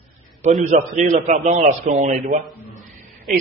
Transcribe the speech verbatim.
pas nous offrir le pardon lorsqu'on les doit.